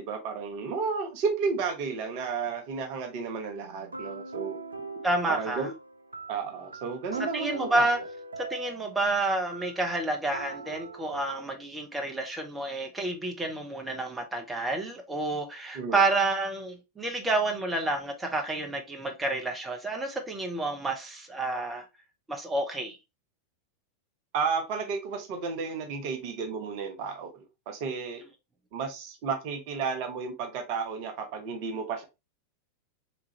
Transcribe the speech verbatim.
'Di ba parang mga simpleng bagay lang na hinahangad din naman ng lahat 'no. So, Tama parang ka. gan oo. So, gano'n Sa lang tingin mo ba sa'kin. sa tingin mo ba may kahalagahan din kung ang magiging karelasyon mo, eh, kaibigan mo muna ng matagal o Hmm. parang niligawan mo na lang at saka kayo naging magkarelasyon? Sa ano sa tingin mo ang mas, ah, mas okey? Ah, palagay ko mas maganda yung naging kaibigan mo muna yung tao 'no. Kasi mas makikilala mo yung pagkatao niya kapag hindi mo pa siya